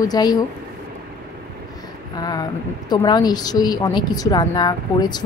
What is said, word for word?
তো যাই হোক, তোমরাও নিশ্চয়ই অনেক কিছু রান্না করেছো